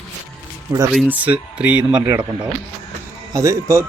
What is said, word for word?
ഇവിടെ rinse three എന്ന് പറഞ്ഞിട്ട് കിടപ്പുണ്ടാവും. അത് ഇപ്പോൾ